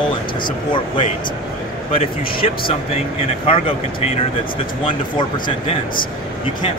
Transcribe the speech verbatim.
and to support weight. But if you ship something in a cargo container that's that's one to four percent dense, you can't